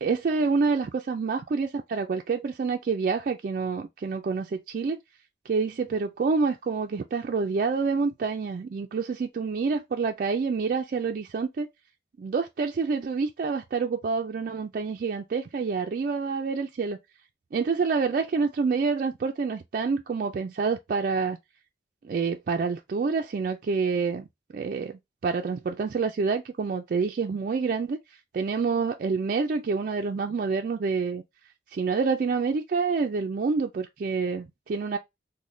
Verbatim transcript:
Esa es una de las cosas más curiosas para cualquier persona que viaja, que no, que no conoce Chile, que dice, pero ¿cómo? Es como que estás rodeado de montañas. Y incluso si tú miras por la calle, miras hacia el horizonte, dos tercios de tu vista va a estar ocupado por una montaña gigantesca y arriba va a ver el cielo. Entonces la verdad es que nuestros medios de transporte no están como pensados para eh, para altura, sino que eh, para transportarse a la ciudad, que como te dije es muy grande. Tenemos el metro, que es uno de los más modernos de, si no de Latinoamérica, es del mundo, porque tiene una